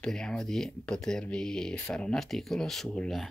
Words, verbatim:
speriamo di potervi fare un articolo sul